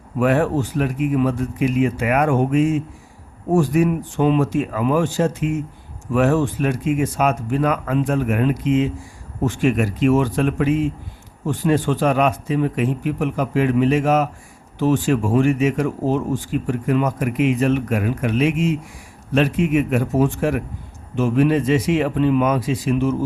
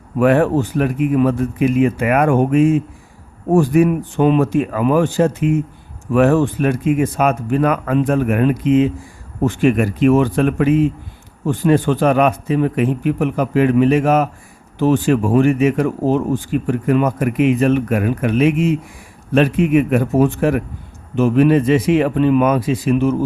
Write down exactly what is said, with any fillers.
वह उस लड़की की मदद के लिए तैयार हो गई। उस दिन सोमवती अमावस्या थी। वह उस लड़की के साथ बिना अंजल ग्रहण किए उसके घर की ओर चल पड़ी। उसने सोचा रास्ते में कहीं पीपल का पेड़ मिलेगा तो उसे भौंरी देकर और उसकी परिक्रमा करके ही जल ग्रहण कर लेगी। लड़की के घर पहुंचकर धोबी ने जैसे ही अपनी मांग से सिंदूर